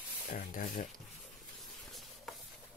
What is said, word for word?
嗯，但是。